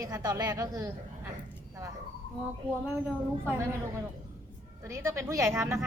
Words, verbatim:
ขั้นตอนแรกก็คืออ่ะนะวะอ๋อกลัวไม่โดนลูกไฟไม่ไม่รู้ไม่รู้ตัวนี้ต้องเป็นผู้ใหญ่ทำนะคะ